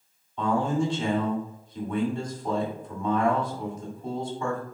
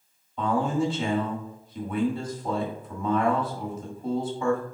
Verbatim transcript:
Following the channel, he winged his flight for miles over the Cool's Park